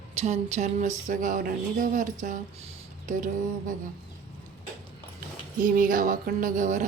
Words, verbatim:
छान छान मस्त गावरानी गवारचा. तर बघा, हे मी गावाकडनं गवार